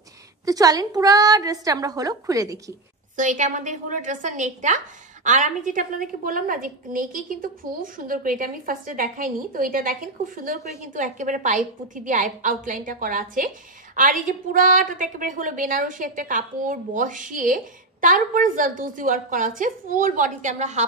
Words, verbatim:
তো চলেন পুরো ড্রেসটা আমরা হলো খুলে দেখি। তো এটা আমাদের হলো ড্রেসের নেকটা। আর আমি যেটা আপনাদেরকে বললাম না যে নেকে কিন্তু খুব সুন্দর করে, এটা আমি ফার্স্টে দেখাইনি, তো এটা দেখেন খুব সুন্দর করে কিন্তু একেবারে পাইপ পুঁথি দিয়ে আউটলাইনটা করা আছে। আর এই যে পুরাটাতে একেবারে হলো বেনারসি একটা কাপড় বসিয়ে তার উপরে জারদোজি ওয়ার্ক করা আছে। ফুল বডিতে আমরা হাফ